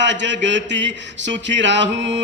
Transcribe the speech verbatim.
जगती सुखी राहू